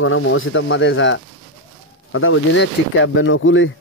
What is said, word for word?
Kono mo si tam made sa. Kata bujine tik cab beno kuli.